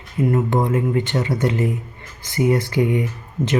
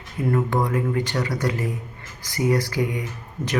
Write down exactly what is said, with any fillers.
ಇನ್ನು ಬೌಲಿಂಗ್ ವಿಚಾರದಲ್ಲಿ C S ಕೆಗೆ